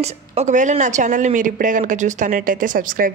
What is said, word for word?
ఒకవేళ నా ఛానల్ని మీరు ఇప్పుడే కనుక చూస్తున్నట్టయితే సబ్స్క్రైబ్